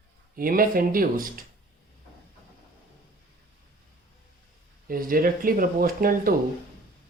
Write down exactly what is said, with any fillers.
E M F induced is directly proportional to